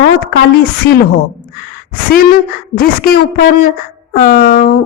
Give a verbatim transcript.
बहुत काली सील हो, सील जिसके ऊपर